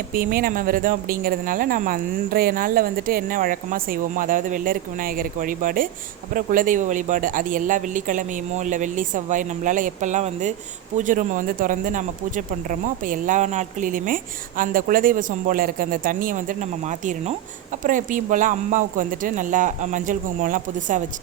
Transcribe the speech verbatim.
எப்பயுமே நம்ம விரதம் அப்படிங்கிறதுனால நம்ம அன்றைய நாளில் வந்துட்டு என்ன வழக்கமாக செய்வோமோ, அதாவது வெள்ளருக்கு விநாயகருக்கு வழிபாடு, அப்புறம் குலதெய்வ வழிபாடு, அது எல்லா வெள்ளிக்கிழமையுமோ இல்லை வெள்ளி செவ்வாய் நம்மளால் எப்போல்லாம் வந்து பூஜை ரூமை வந்து திறந்து நம்ம பூஜை பண்ணுறோமோ அப்போ எல்லா நாட்களிலுமே அந்த குலதெய்வ சொம்போவில் இருக்க அந்த தண்ணியை வந்துட்டு நம்ம மாற்றிடணும். அப்புறம் எப்பயும் போல் அம்மாவுக்கு வந்துட்டு நல்லா மஞ்சள் குங்குமம்லாம் புதுசாக வச்சு